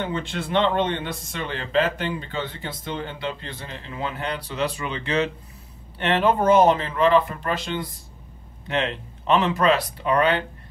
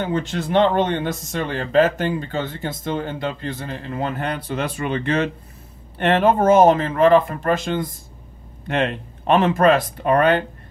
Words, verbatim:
which is not really necessarily a bad thing because you can still end up using it in one hand, so that's really good. And overall, I mean, right off impressions, hey, I'm impressed, all right?